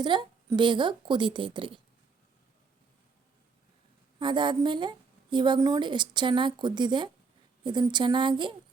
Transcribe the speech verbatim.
ಇದ್ರೆ ಬೇಗ ಕುದೀತೈತ್ರಿ. ಅದಾದಮೇಲೆ ಇವಾಗ ನೋಡಿ ಎಷ್ಟು ಚೆನ್ನಾಗಿ ಕುದ್ದಿದೆ. ಇದನ್ನು ಚೆನ್ನಾಗಿ